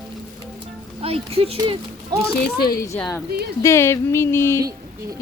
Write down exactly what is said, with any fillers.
Ay küçük. Orta. Bir şey söyleyeceğim. Büyük. Dev, mini. Bir,